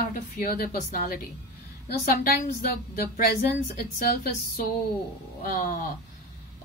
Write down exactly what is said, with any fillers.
have to fear their personality. You know, sometimes the the presence itself is so uh,